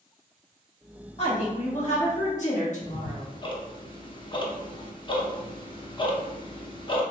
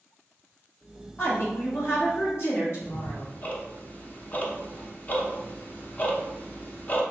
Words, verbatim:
I think we will have it for dinner tomorrow.